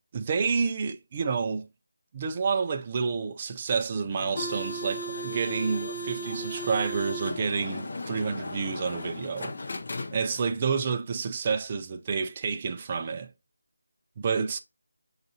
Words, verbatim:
they, you know, there's a lot of like little successes and milestones, like getting fifty subscribers or getting three hundred views on a video. And it's like those are like the successes that they've taken from it. But it's